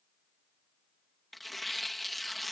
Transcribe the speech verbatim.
(no speech)